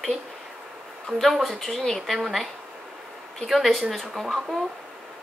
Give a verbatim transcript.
검정고시 출신이기 때문에 비교 내신을 적용하고